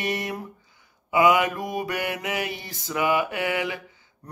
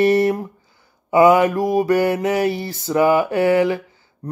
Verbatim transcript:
עלו בני ישראל